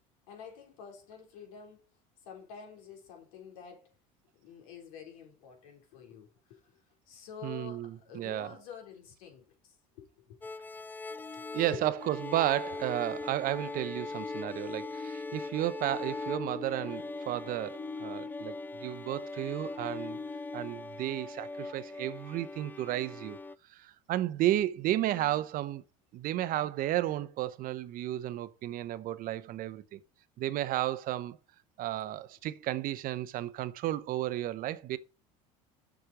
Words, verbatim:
And I think personal freedom sometimes is something that mm, is very important for you. So, Hmm. uh, Yeah. rules or instincts? Yes, of course. But uh, I, I will tell you some scenario. Like if your pa- if your mother and father uh, like give birth to you, and and they sacrifice everything to raise you, and they they may have some they may have their own personal views and opinion about life and everything. They may have some uh, strict conditions and control over your life.